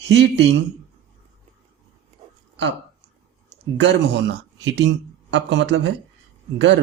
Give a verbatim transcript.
Heating up, गर्म होना। Heating up का मतलब है गर्म